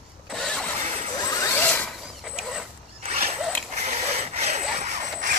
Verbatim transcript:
(no speech)